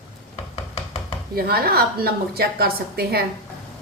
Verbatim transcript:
यहाँ ना आप नमक चेक कर सकते हैं।